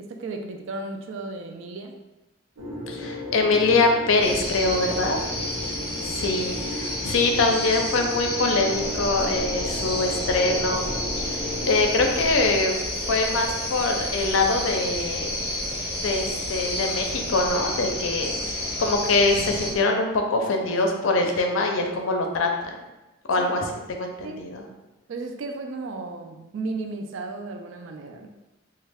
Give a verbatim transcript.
Esta que me criticaron mucho de Emilia. Emilia Pérez, creo, ¿verdad? Sí, sí, también fue muy polémico eh, su estreno. Eh, creo que fue más por el lado de, de, este, de México, ¿no? De que como que se sintieron un poco ofendidos por el tema y el cómo lo tratan, o algo así, tengo entendido. Pues es que fue como minimizado de alguna manera.